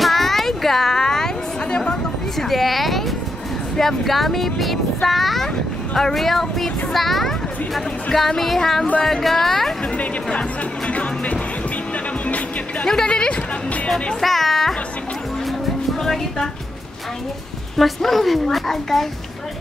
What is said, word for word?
Hi guys! Today we have gummy pizza, a real pizza, gummy hamburger. Ini udah deh. Dah. Mas, guys.